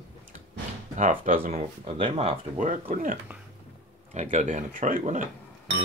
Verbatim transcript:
half dozen of them after work, wouldn't you? They'd go down a treat, wouldn't it?